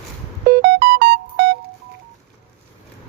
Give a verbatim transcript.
(no speech)